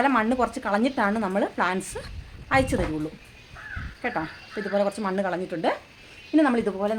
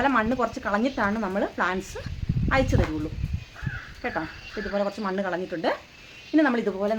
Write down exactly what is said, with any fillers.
മണ്ണ് കുറച്ച് കളഞ്ഞിട്ടാണ് നമ്മൾ പ്ലാന്റ്സ് അയച്ചു തരുള്ളൂ കേട്ടോ. ഇതുപോലെ കുറച്ച് മണ്ണ് കളഞ്ഞിട്ടുണ്ട്. ഇനി നമ്മൾ ഇതുപോലെ